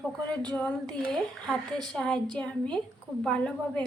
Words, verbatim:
পুকুরের জল দিয়ে হাতের সাহায্যে আমি খুব ভালোভাবে